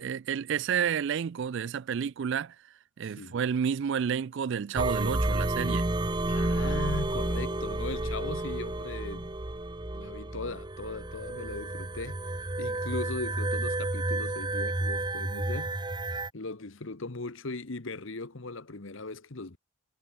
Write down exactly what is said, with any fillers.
eh, el, ese elenco de esa película eh, Sí. fue el mismo elenco del Chavo del Ocho, la serie. Ah, correcto, ¿no? El Chavo sí, hombre, la vi toda, toda, toda, me la disfruté. Incluso disfruto los capítulos hoy día que los podemos ver. Los disfruto mucho y, y me río como la primera vez que los vi.